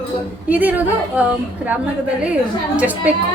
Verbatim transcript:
ಇದಿರೋದು ರಾಮನಗರದಲ್ಲಿ ಜಸ್ಟ್ ಬೇಕು